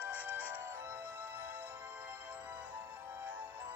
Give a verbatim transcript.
(no speech)